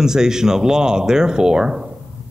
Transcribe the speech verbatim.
dispensation of law. Therefore,